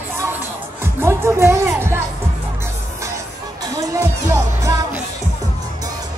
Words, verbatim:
Molto bene, dai. Non leggo, bravo.